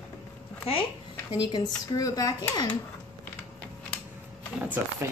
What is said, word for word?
Okay? Then you can screw it back in. That's a